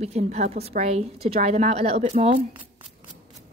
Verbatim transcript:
we can purple spray to dry them out a little bit more.